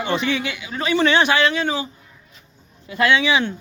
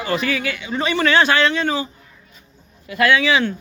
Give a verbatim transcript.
Oh, sige, lunuin mo na yan. Sayang yan, oh. Sayang yan.